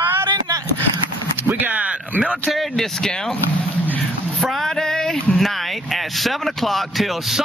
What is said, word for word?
We got military discount Friday night at seven o'clock till